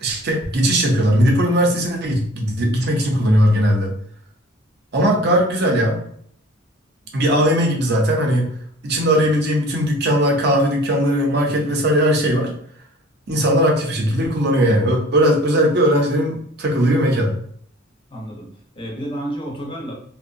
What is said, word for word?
şey, geçiş yapıyorlar. Medipol Üniversitesi'ne de gitmek için kullanıyorlar genelde. Ama gayet güzel ya. Bir A V M gibi zaten, hani içinde arayabileceğim bütün dükkanlar, kahve dükkanları, market vesaire her şey var. İnsanlar aktif bir şekilde kullanıyor yani. Ö- özellikle öğrencilerin takıldığı bir mekan. Anladım. Ee, bir de daha önce otogarla